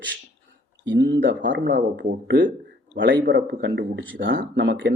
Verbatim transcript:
இந்த ஃபார்முலாவை போட்டு வளைபரப்பு கண்டுபிடிச்சி தான் நமக்கு என்ன